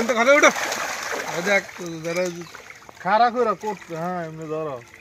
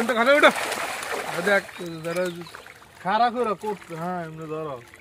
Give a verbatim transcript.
খাবে ওটা দেখ ধরো খারাপ করে করতে হ্যাঁ এমনি ধরো